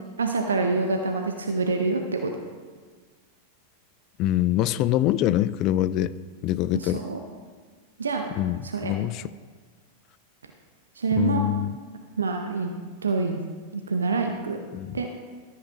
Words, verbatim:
朝から夕方まで潰れるよってこと。うん、まあそんなもんじゃない車で出かけたら。そう。じゃあ、うん、それ。それも、まあ、遠い、行くなら行く。で、